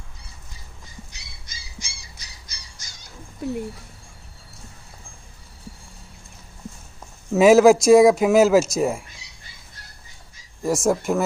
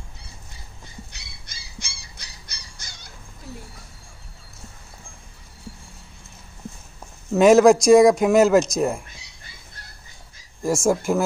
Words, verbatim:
Mail बच्चे है कि फीमेल बच्चे है? ये सब फीमेल